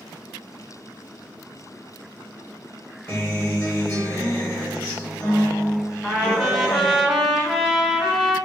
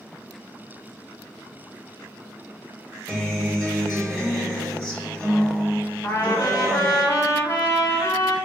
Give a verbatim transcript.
(no speech)